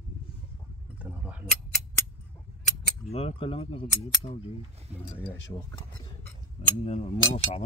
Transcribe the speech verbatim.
انت نروح له والله كلمتنا في الفيديو بتاعه دي ما هي شوك لان الموضوع صعب.